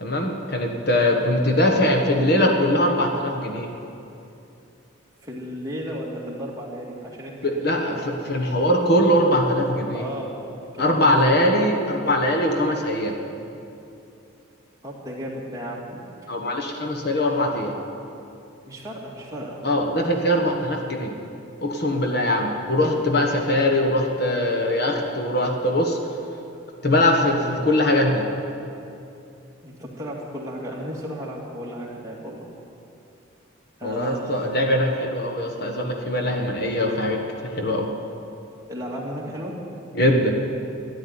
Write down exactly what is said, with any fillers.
تمام. كانت كنت دافع في الليله كلها اربعة آلاف جنيه. في الليلة ولا في الأربع ليالي عشان ب- انت؟ لا، في في الحوار كله اربعة آلاف جنيه. اه اربع ليالي اربع ليالي وخمس ايام. طب ده جامد ده يا عم. او معلش، خمس ليالي واربع ايام. مش فارقة مش فارقة. اه، دافع فيه اربعة آلاف جنيه. اقسم بالله يا عم. ورحت بقى سفاري، ورحت آه، يخت، ورحت بص، كنت بلعب في, في كل حاجات دي. انت بتلعب في كل حاجة، أنا نفسي أروح ألعب في كل حاجة هناك والله. والله يا اسطى، آه اللعبه هناك حلوه قوي يا اسطى. عايز اقول لك في ملاهي مائيه وفي حاجات كتير حلوه قوي الألعاب هناك حلوة. جدا.